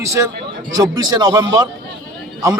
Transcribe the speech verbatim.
চব্বিশে নভেম্বর আমরা